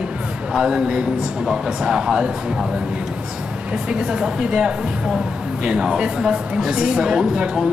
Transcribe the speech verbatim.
Allen Lebens und auch das Erhalten allen Lebens. Deswegen ist das auch hier der Ursprung genau. dessen, was entsteht. Es ist der Untergrund